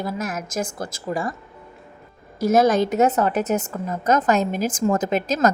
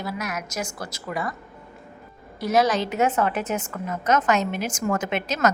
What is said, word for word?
ఏమన్నా యాడ్ చేసుకోవచ్చు కూడా. ఇలా లైట్గా సాటే చేసుకున్నాక ఫైవ్ మినిట్స్ మూత పెట్టి